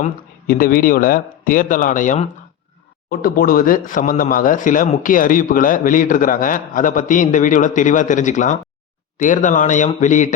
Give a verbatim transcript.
இந்த வீடியோவில் தேர்தல் ஆணையம் ஓட்டு போடுவது சம்பந்தமாக சில முக்கிய அறிவிப்புகளை வெளியிட்டிருக்கிறாங்க. அதை பற்றி இந்த வீடியோவில் தெளிவாக தெரிஞ்சுக்கலாம். தேர்தல் ஆணையம் வெளியிட்ட